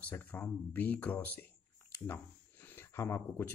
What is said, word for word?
set from B cross A. Now हम आपको कुछ